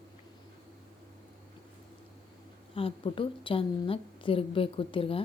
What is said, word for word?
ಹಾಕ್ಬಿಟ್ಟು ಚೆನ್ನಾಗಿ ತಿರುಗಬೇಕು. ತಿರ್ಗಾ